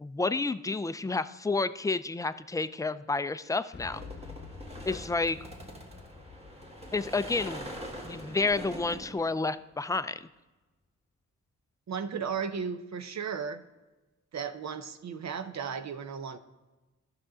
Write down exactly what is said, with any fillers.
what do you do if you have four kids you have to take care of by yourself now? It's like, it's again, they're the ones who are left behind. One could argue for sure that once you have died, you are no longer